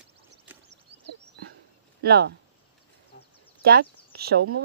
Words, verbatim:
Lò chắc số một